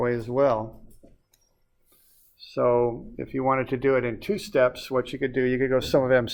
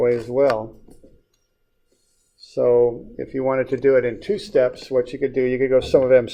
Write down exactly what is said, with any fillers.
way as well. So if you wanted to do it in two steps, what you could do, you could go some of M